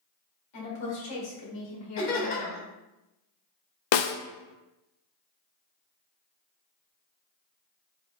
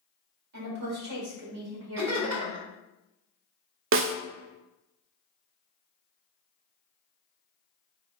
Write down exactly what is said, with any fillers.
And a post-chase could meet him here at the door.